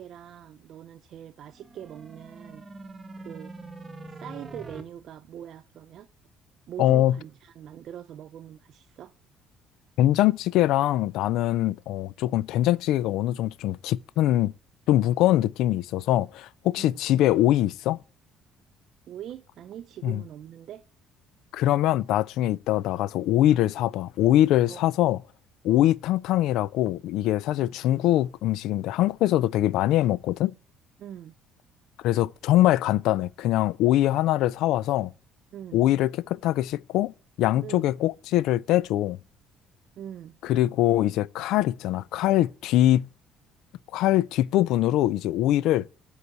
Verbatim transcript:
랑 너는 제일 맛있게 먹는 그 사이드 메뉴가 뭐야, 그러면? 모든 어, 반찬 만들어서 먹으면 맛있어? 된장찌개랑 나는 어, 조금 된장찌개가 어느 정도 좀 깊은, 좀 무거운 느낌이 있어서 혹시 응. 집에 오이 있어? 오이? 아니, 응. 지금은 없는데? 그러면 나중에 이따가 나가서 오이를 사봐. 오이를 어, 사서 어. 오이탕탕이라고, 이게 사실 중국 음식인데 한국에서도 되게 많이 해 먹거든? 응, 그래서 정말 간단해. 그냥 오이 하나를 사와서 응, 오이를 깨끗하게 씻고 응, 양쪽에 꼭지를 떼줘. 응, 그리고 이제 칼 있잖아. 칼 뒤, 칼 뒷부분으로 이제 오이를